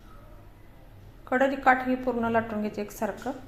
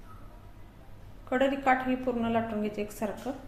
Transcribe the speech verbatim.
कडली काठ ही पूर्ण लाटून घ्यायची एकसारखं.